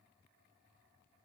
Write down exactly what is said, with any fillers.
(no speech)